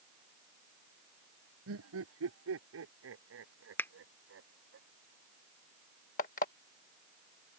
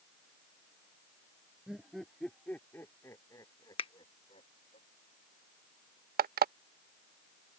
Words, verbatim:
(no speech)